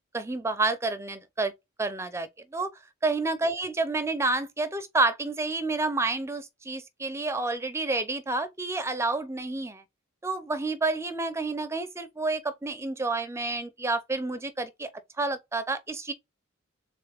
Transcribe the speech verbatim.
कहीं बाहर करने कर करना जाके। तो कहीं न कहीं जब मैंने डांस किया तो स्टार्टिंग से ही मेरा माइंड उस चीज़ के लिए ऑलरेडी रेडी था कि ये अलाउड नहीं है। तो वहीं पर ही मैं कहीं न कहीं सिर्फ़ वो एक अपने एन्जॉयमेंट या फिर मुझे करके अच्छा लगता था इस चीज़